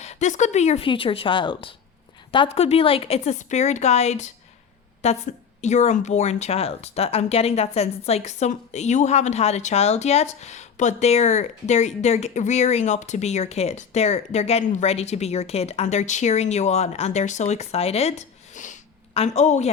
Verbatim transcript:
This could be your future child. That could be like, it's a spirit guide that's your unborn child. That I'm getting that sense. It's like some you haven't had a child yet, but they're they're they're rearing up to be your kid. They're they're getting ready to be your kid, and they're cheering you on, and they're so excited. I'm oh yeah,